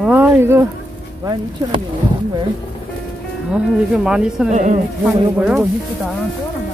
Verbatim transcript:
아 이거 만 이천 원이에요 정말. 아 이게 만 이천 원이에요. 네, 이거 이거 이쁘다.